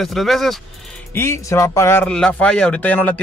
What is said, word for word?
tres veces y se va a apagar la falla. Ahorita ya no la tiene